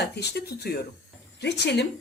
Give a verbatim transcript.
ateşte tutuyorum. Reçelim